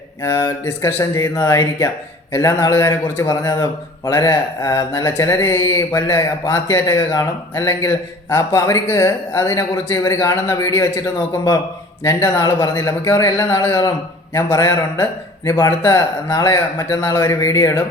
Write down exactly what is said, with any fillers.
Discussion ചെയ്യുന്നതായിരിക്കാം. എല്ലാ നാളുകാരെ കുറിച്ച് പറഞ്ഞതും വളരെ നല്ല. ചിലർ ഈ വല്ല പാത്തിയായിട്ടൊക്കെ കാണും, അല്ലെങ്കിൽ അപ്പോൾ അവർക്ക് അതിനെക്കുറിച്ച് ഇവർ കാണുന്ന വീഡിയോ വെച്ചിട്ട് നോക്കുമ്പോൾ എൻ്റെ നാൾ പറഞ്ഞില്ല. മിക്കവാറും എല്ലാ നാളുകളും ഞാൻ പറയാറുണ്ട്. ഇനിയിപ്പോൾ അടുത്ത നാളെ മറ്റന്നാൾ ഒരു വീഡിയോ ഇടും.